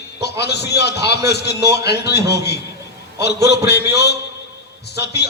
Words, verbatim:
तो अनसुईया धाम में उसकी नो एंट्री होगी। और गुरु प्रेमियों, सती